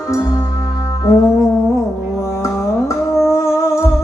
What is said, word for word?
โอ้